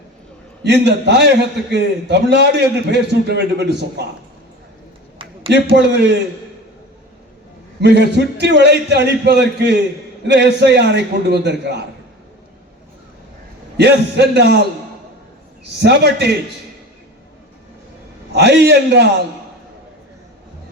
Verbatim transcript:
இந்த தாயகத்துக்கு தமிழ்நாடு என்று பெயர் சூட்ட வேண்டும் என்று சொன்னார். இப்பொழுது மிக சுற்றி வளைத்து அளிப்பதற்கு இந்த எஸ்ஐஆரை கொண்டு வந்திருக்கிறார்கள். எஸ் என்றால் சபட்டேஜ், ஐ என்றால்